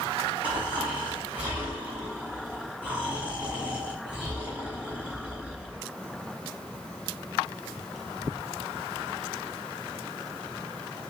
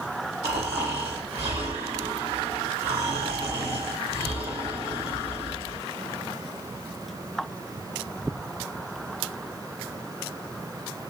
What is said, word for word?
(no speech)